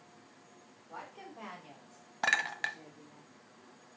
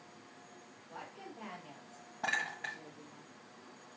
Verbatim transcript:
What companions? asked Zerbino.